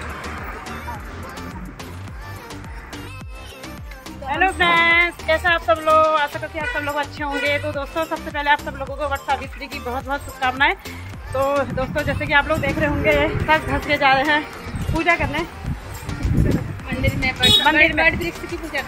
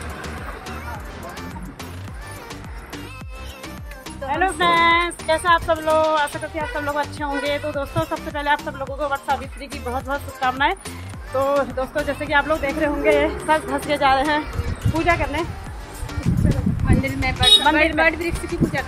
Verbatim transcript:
Hello friends, कैसे आप सब लोग? आशा करती हैं आप सब लोग अच्छे होंगे। तो दोस्तों, सबसे पहले आप सब लोगों को वट सावित्री की बहुत बहुत शुभकामनाएं। तो दोस्तों, जैसे कि आप लोग देख रहे होंगे, सब धस के जा रहे हैं पूजा करने मंदिर में। मंदिर में वट वृक्ष की पूजा